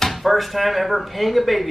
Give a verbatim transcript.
First time ever paying a baby